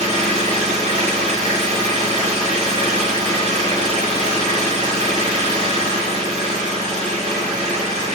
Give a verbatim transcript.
(no speech)